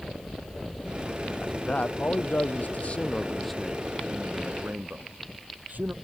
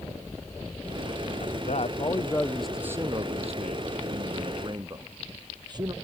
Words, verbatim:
That, all he does is to sing over the snake and the rainbow. Sooner